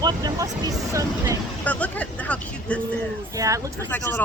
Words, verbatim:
What? There must be something. But look at how cute this Ooh, is. Yeah, it looks like, like a little